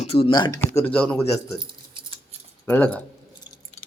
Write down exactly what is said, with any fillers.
तू नाटक करत जाऊ नको जास्त, कळलं का?